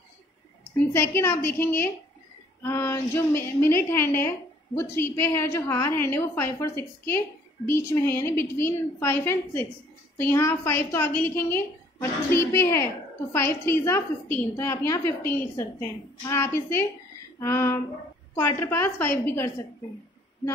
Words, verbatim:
Second आप देखेंगे जो मिनट हैंड है वो थ्री पे है, जो हार हैंड है वो फाइव और सिक्स के बीच में है, यानी बिटवीन फाइव एंड सिक्स। तो यहाँ आप फाइव तो आगे लिखेंगे और थ्री पे है तो फाइव थ्री ज़ा फिफ्टीन, तो आप यहाँ फिफ्टीन लिख सकते हैं और आप इसे क्वार्टर पास फाइव भी कर सकते हैं।